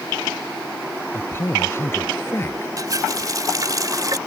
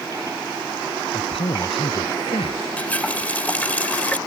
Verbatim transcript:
A poem of hundred things.